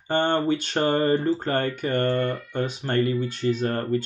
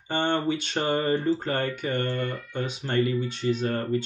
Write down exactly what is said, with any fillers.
uh, which uh, look like uh, a smiley, which is uh, which